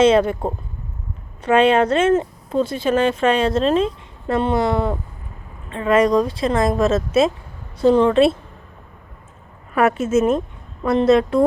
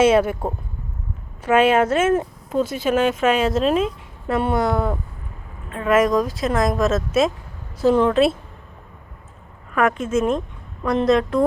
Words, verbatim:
Fry ಆಗಬೇಕು. Fry ಆದರೆ ಪೂರ್ತಿ ಚೆನ್ನಾಗಿ ಫ್ರೈ ಆದ್ರೇ ನಮ್ಮ ಡ್ರೈ ಗೋಬಿ ಚೆನ್ನಾಗಿ ಬರುತ್ತೆ. ಸೊ ನೋಡಿರಿ, ಹಾಕಿದ್ದೀನಿ ಒಂದು ಟೂ